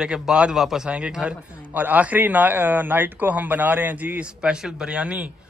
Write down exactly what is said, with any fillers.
के बाद वापस आएंगे घर। और आखिरी ना, नाइट को हम बना रहे हैं जी स्पेशल बिरयानी